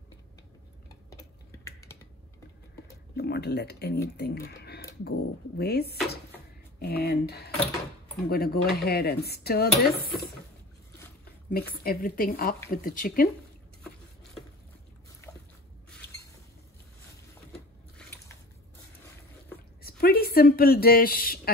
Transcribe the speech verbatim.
Don't want to let anything go waste. And I'm going to go ahead and stir this. Mix everything up with the chicken. It's a pretty simple dish.